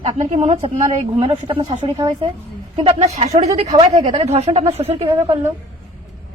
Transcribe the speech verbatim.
আপনার কি মনে হচ্ছে আপনার এই ঘুমের ওষুধ আপনার শাশুড়ি খাওয়াইছে? কিন্তু আপনার শাশুড়ি যদি খাওয়াই থাকে তাহলে ধর্ষণটা আপনার শ্বশুর কিভাবে করলো?